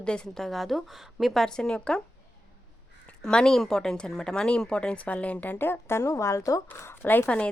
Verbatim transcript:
ఉద్దేశంతో కాదు, మీ పర్సన్ యొక్క మనీ ఇంపార్టెన్స్ అనమాట. మనీ ఇంపార్టెన్స్ వల్ల ఏంటంటే తను వాళ్ళతో లైఫ్ అనేది